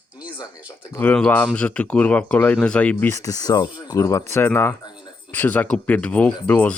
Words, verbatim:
Nie zamierza tego Powiem robić. wam, że tu kurwa kolejny zajebisty sok. Kurwa cena przy zakupie dwóch było